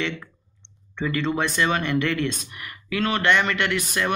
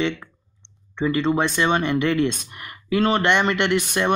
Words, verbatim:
take twenty-two by seven, and radius, you know diameter is seven.